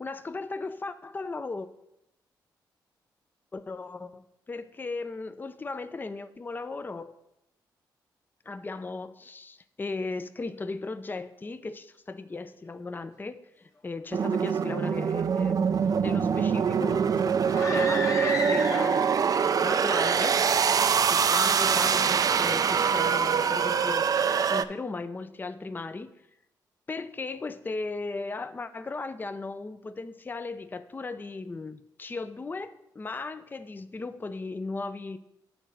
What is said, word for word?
Una scoperta che ho fatto al lavoro, perché mh, ultimamente nel mio ultimo lavoro abbiamo eh, scritto dei progetti che ci sono stati chiesti da un donante, eh, ci è stato chiesto di lavorare eh, nello specifico per un'impresa naturale, che stanno lavorando per questo in Perù, ma in molti altri mari, perché queste a- macroalghe hanno un potenziale di cattura di mh, C O due, ma anche di sviluppo di nuovi